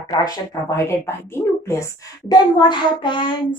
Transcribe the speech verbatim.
attraction provided by the nucleus. Then what happens?